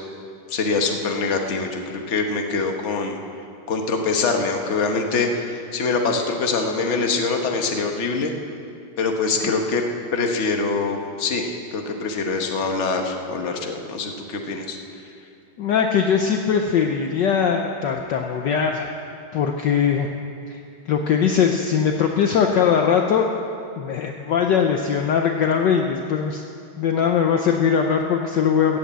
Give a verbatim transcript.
sería súper negativo. Yo creo que me quedo con, con tropezarme, aunque obviamente si me la paso tropezándome y me lesiono también sería horrible, pero pues creo que prefiero, sí, creo que prefiero eso, hablar, hablar feo. No sé, ¿tú qué opinas? Mira, que yo sí preferiría tartamudear, porque lo que dices, si me tropiezo a cada rato, me vaya a lesionar grave y después de nada me va a servir hablar porque solo voy a